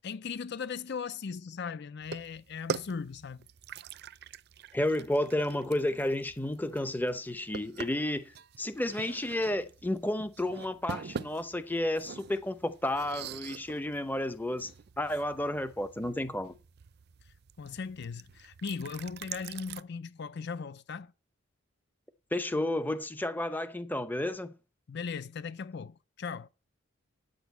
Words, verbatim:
É incrível toda vez que eu assisto, sabe? Não é, é absurdo, sabe? Harry Potter é uma coisa que a gente nunca cansa de assistir. Ele simplesmente encontrou uma parte nossa que é super confortável e cheio de memórias boas. Ah, eu adoro Harry Potter, não tem como. Com certeza. Amigo, eu vou pegar ali um copinho de coca e já volto, tá? Fechou, vou te aguardar aqui então, beleza? Beleza, até daqui a pouco. Tchau.